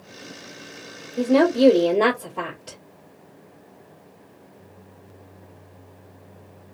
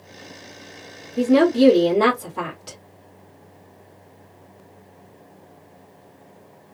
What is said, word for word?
He's no beauty, and that's a fact.